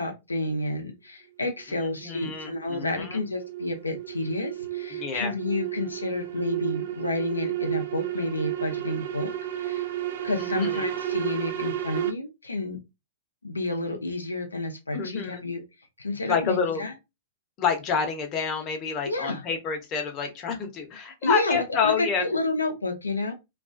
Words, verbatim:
opting and Excel sheets Mhm, and all of that, it mhm. can just be a bit tedious. Yeah. Have you considered maybe writing it in a book, maybe a budgeting book? 'Cause Mhm. sometimes seeing it in front of you can be a little easier than a spreadsheet. Mhm. Have you considered Like a maybe little that? like jotting it down maybe, like, on Yeah. paper instead of, like, trying to yeah, I Yeah, guess like a so, like a yeah. cute little notebook, you know?